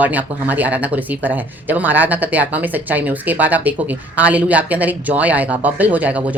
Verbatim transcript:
ने आपको हमारी आराधना को रिसीव करा है। जब हम आराधना करते हैं आत्मा में, सच्चाई में, उसके बाद आप देखोगे हालेलुया आपके अंदर एक जॉय आएगा, बबल हो जाएगा वो